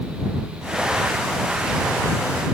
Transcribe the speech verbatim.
(no speech)